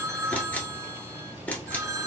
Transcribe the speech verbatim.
(no speech)